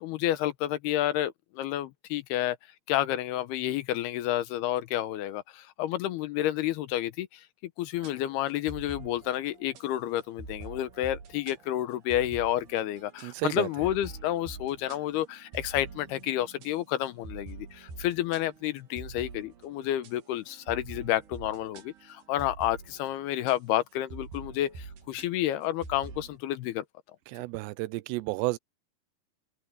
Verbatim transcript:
तो मुझे ऐसा लगता था कि यार मतलब ठीक है, क्या करेंगे वहाँ पे, यही कर लेंगे ज़्यादा से ज़्यादा और क्या हो जाएगा। अब मतलब मु मेरे अंदर ये सोच आ गई थी कि कुछ भी मिल जाए, मान लीजिए मुझे कोई बोलता ना कि एक करोड़ रुपया तुम्हें देंगे, मुझे लगता है यार ठीक है, करोड़ रुपया ही है और क्या देगा। हुँ, सही मतलब बात है। वो जो स वो सोच है ना, वो जो एक्साइटमेंट है, क्यूरियोसिटी है, वो खत्म होने लगी थी। फिर जब मैंने अपनी रूटीन सही करी, तो मुझे बिल्कुल सारी चीज़ें बैक टू नॉर्मल हो गई। और हाँ, आज के समय में मेरी आप बात करें तो बिल्कुल मुझे खुशी भी है और मैं काम को संतुलित भी कर पाता हूँ। जी। क्या बात है! देखिए बहुत